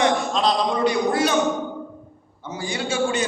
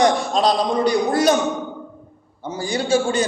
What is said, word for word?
ஆனால் நம்மளுடைய உள்ளம் நம்ம இருக்கக்கூடிய